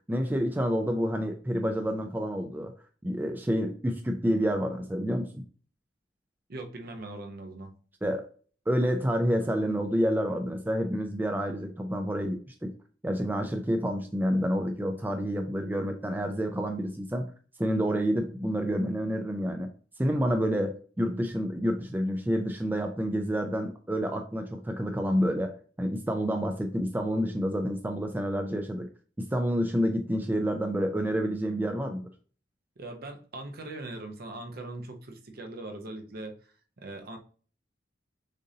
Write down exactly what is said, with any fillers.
Nevşehir İç Anadolu'da bu hani peribacalarının falan olduğu e, şeyin Üsküp diye bir yer var mesela, biliyor musun? Yok, bilmem ben oranın ne olduğunu. İşte öyle tarihi eserlerin olduğu yerler vardı mesela. Hepimiz bir ara ailecek toplanıp oraya gitmiştik. Gerçekten aşırı keyif almıştım yani ben oradaki o tarihi yapıları görmekten. Eğer zevk alan birisiysen senin de oraya gidip bunları görmeni öneririm yani. Senin bana böyle yurt dışında, yurt dışı demeyeyim, şehir dışında yaptığın gezilerden öyle aklına çok takılı kalan böyle. Hani İstanbul'dan bahsettin. İstanbul'un dışında zaten İstanbul'da senelerce yaşadık. İstanbul'un dışında gittiğin şehirlerden böyle önerebileceğin bir yer var mıdır? Ya ben Ankara'yı öneririm sana. Ankara'nın çok turistik yerleri var. Özellikle e,